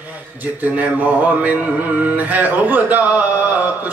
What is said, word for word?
जितने मोमिन है उहदा